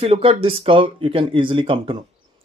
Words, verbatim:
If you look at this curve, you can easily come to know.